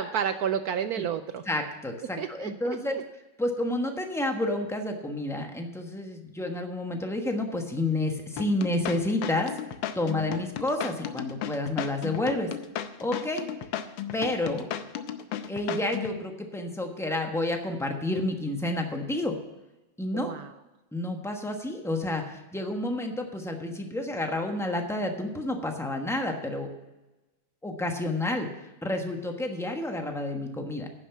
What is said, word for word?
Para colocar en el otro. Exacto, exacto. Entonces, pues, como no tenía broncas de comida, entonces yo en algún momento le dije: "No, pues si nece si necesitas, toma de mis cosas y cuando puedas me las devuelves". Okey, pero ella yo creo que pensó que era: "Voy a compartir mi quincena contigo", y no, Guau. no pasó así. O sea, llegó un momento, pues, al principio si agarraba una lata de atún, pues, no pasaba nada, pero ocasional. Resultó que diario agarraba de mi comida.